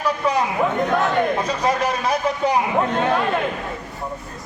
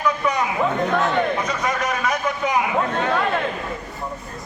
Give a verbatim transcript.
నాయకత్వం, అశోక్ సార్ గారి నాయకత్వం.